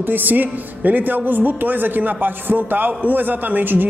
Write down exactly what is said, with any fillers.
em si, ele tem alguns botões aqui na parte frontal, um exatamente de